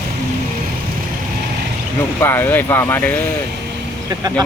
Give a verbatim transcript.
ลูกป่าเอ้ยฝ่ามาเด้อ